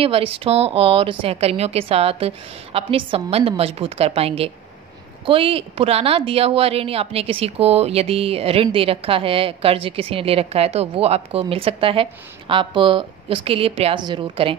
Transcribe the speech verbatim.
वरिष्ठों और सहकर्मियों के साथ अपने संबंध मजबूत कर पाएंगे। कोई पुराना दिया हुआ ऋण आपने किसी को यदि ऋण दे रखा है, कर्ज किसी ने ले रखा है, तो वो आपको मिल सकता है। आप उसके लिए प्रयास ज़रूर करें।